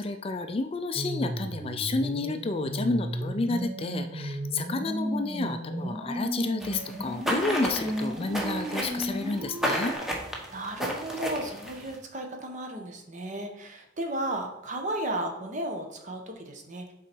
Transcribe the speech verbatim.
それからリンゴの芯や種は一緒に煮るとジャムのとろみが出て、魚の骨や頭はあら汁ですとかブイヨンにすると旨味が凝縮されるんですね。なるほど、そういう使い方もあるんですね。では、皮や骨を使うときですね。